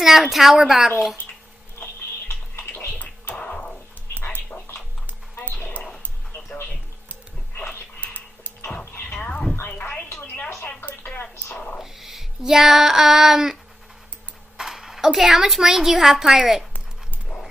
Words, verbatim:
Have a tower battle. Yeah, um, okay, how much money do you have, Pirate?